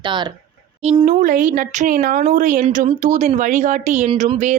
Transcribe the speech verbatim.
இந்நூலை நற்றிணை நானூறு என்றும் தூதின் வழிகாட்டி என்றும் வேறு